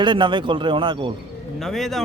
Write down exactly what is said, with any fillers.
ਜਿਹੜੇ ਨਵੇਂ ਖੁੱਲ ਰਹੇ ਉਹਨਾਂ ਕੋਲ ਨਵੇਂ ਦਾ